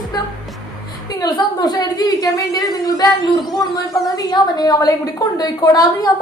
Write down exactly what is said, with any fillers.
നിങ്ങൾ സന്തോഷമായിട്ട് ജീവിക്കാൻ വേണ്ടി നിങ്ങൾ ബാംഗ്ലൂർക്ക് പോകണമെന്ന് പറഞ്ഞാൽ നീ അവനെ അവളെ കൂടി കൊണ്ടുപോയിക്കോടാന്ന് ഞാൻ